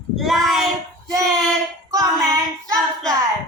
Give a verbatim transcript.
Like, share, comment, subscribe.